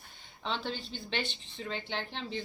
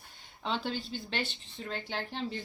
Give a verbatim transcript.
Ama tabii ki biz beş küsür beklerken bir